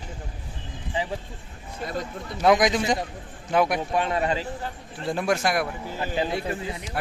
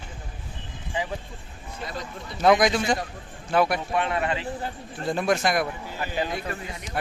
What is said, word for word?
नाव काय तुमचं? नाव काय? तुमचा नंबर सांगा बरं.